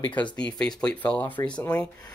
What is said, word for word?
because the faceplate fell off recently.